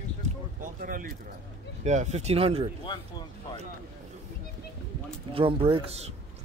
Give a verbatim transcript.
Yeah, fifteen hundred. one point five. Drum brakes.